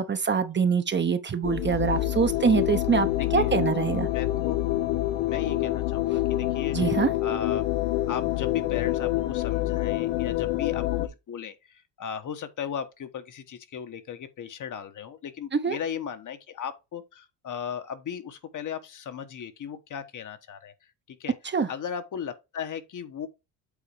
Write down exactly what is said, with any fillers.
पर साथ देनी चाहिए थी बोल के अगर आप सोचते हैं तो इसमें आपका क्या देखिए, कहना रहेगा? मैं तो मैं ये कहना चाहूँगा कि देखिए जी हाँ, अ, आप जब भी पेरेंट्स आपको कुछ समझाएँ या जब भी आपको कुछ बोलें अ, हो सकता है वो आपके ऊपर किसी चीज़ के वो लेकर के प्रेशर डाल रहे हों, लेकिन हुँ, हुँ, मेरा ये मानना है कि आप अ, अभी उसको पहले आप समझिए कि वो क्या कहना चाह रहे हैं, ठीक है? अच्छा, अगर आपको लगता है कि वो